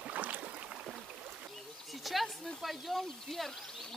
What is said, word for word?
Сейчас мы пойдем вверх.